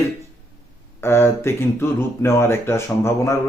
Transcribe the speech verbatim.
তে কিন্তু রূপ নেওয়ার একটা সম্ভাবনা